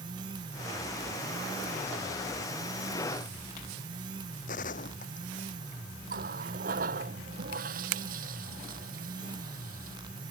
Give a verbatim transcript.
(no speech)